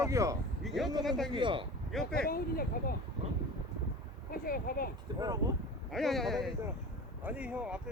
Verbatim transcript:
여기야. 이거 무기야. 옆에. 가방 어디냐 가방. 어? 카시가 가방. 진짜 빼라고? 아니 아니 아니. 아니 형 앞에.